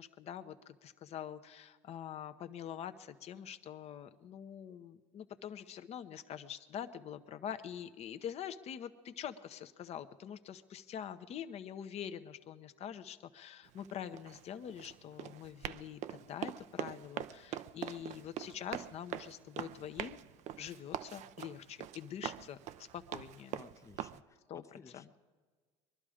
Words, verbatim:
Немножко, да, вот как ты сказал, а, помиловаться тем, что, ну ну, потом же всё равно он мне скажет, что да, ты была права. И и ты знаешь, ты вот ты чётко всё сказала, потому что спустя время я уверена, что он мне скажет, что мы правильно сделали, что мы ввели тогда это правило. И вот сейчас нам уже с тобой двоим живётся легче и дышится спокойнее. Отлично, сто процентов. отлично.